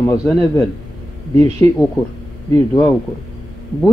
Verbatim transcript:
namazdan evvel bir şey okur, bir dua okur. Bu